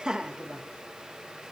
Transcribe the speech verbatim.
Goodbye.